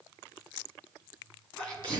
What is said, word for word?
(no speech)